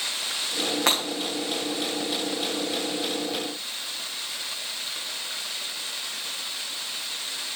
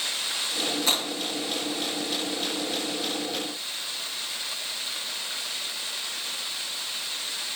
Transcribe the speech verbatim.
(no speech)